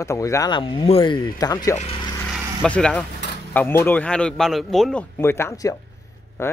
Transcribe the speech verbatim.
Tổng giá là mười tám triệu. Bác Sư đáng không? À, một đôi, hai đôi, ba đôi, bốn đôi, mười tám triệu.